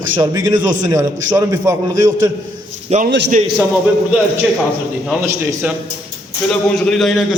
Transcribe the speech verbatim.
Kuşlar bilginiz olsun yani. Kuşların bir farklılığı yoktur. Yanlış değilsem abi burada erkek hazır değil. Yanlış değilsem. Şöyle boncuklarıyla yine göstereyim.